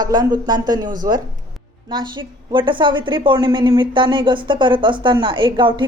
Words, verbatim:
लागला वृत्तांत न्यूजवर. नाशिक वटसावित्री पौर्णिमेनिमित्ताने गस्त करत असताना एक गावठी